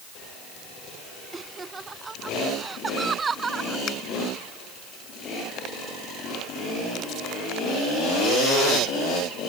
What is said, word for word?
(no speech)